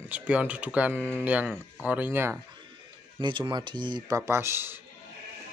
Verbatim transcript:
spion dudukan yang orinya. Ini cuma dipapas